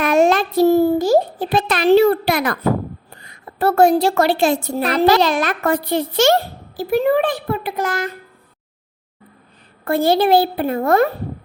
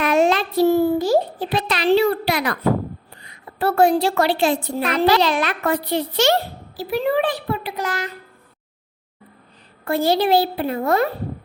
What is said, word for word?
நல்லா கிண்டி இப்போ தண்ணி விட்டணும். அப்போ கொஞ்சம் கொதிக்க வச்சுருந்தேன். தண்ணி நல்லா கொதிச்சிச்சு. இப்போ நூடுல்ஸ் போட்டுக்கலாம். கொஞ்சம் வெயிட் பண்ணுவோம்.